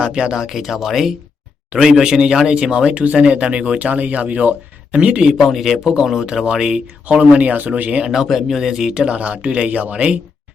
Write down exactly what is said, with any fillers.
ပြသခဲ့ကြပါတယ်။သူတို့ပျော်ရွှင်နေကြတဲ့အချိန်မှာပဲထူးဆန်းတဲ့အတန်တွေကိုကြားလိုက်ရပြီးတော့အမြင့်တွေပေါက်နေတဲ့ဖုတ်ကောင်လိုတရဝါတွေဟော်လမနီယာဆိုလို့ရှိရင်အနောက်ဘက်မြို့စင်းစီတက်လာတာတွေ့လိုက်ရပါတယ်